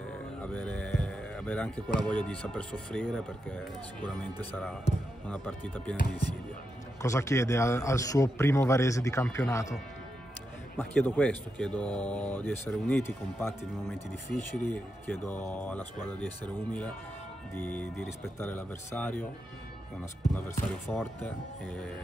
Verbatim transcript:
avere, avere anche quella voglia di saper soffrire, perché sicuramente sarà una partita piena di insidie. Cosa chiede al, al suo primo Varese di campionato? Ma chiedo questo, chiedo di essere uniti, compatti nei momenti difficili, chiedo alla squadra di essere umile, di, di rispettare l'avversario, un avversario forte. E